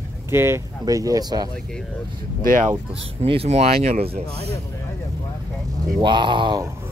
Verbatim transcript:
Qué belleza de autos. Mismo año los dos. Wow.